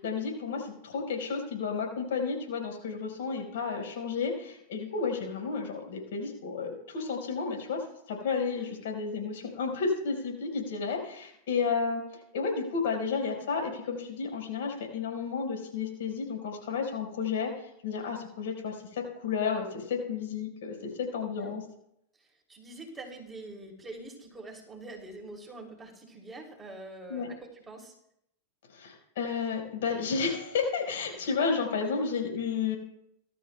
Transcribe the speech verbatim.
La musique pour moi, c'est trop quelque chose qui doit m'accompagner, tu vois, dans ce que je ressens et pas, heu, changer et du coup, ouais, j'ai vraiment, heu, genre des playlists pour, heu, tout sentiment, mais tu vois, ç ça peut aller jusqu'à des émotions un peu spécifiques, je dirais et heu et ouais, du coup, bah, déjà, il y a de ça et puis comme je te dis, en général, je fais énormément de synesthésie donc quand je travaille sur un projet, je vais me dire: «Ah ce projet, tu vois, c'est cette couleur, heu, c'est cette musique, heu, c'est cette Mmh. ambiance». Tu disais que tu avais des playlists qui correspondaient à des émotions un peu particulières, heu, Ouais. à quoi tu penses? Heu, bah, j'ai tu vois, genre, par exemple, j'ai eu